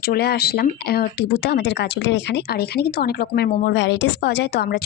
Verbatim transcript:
চলে আসলাম টিপুতে আমাদের গাজলের এখানে। আর এখানে কিন্তু অনেক রকমের মোমোর ভ্যারাইটিস পাওয়া যায়। তো আমরা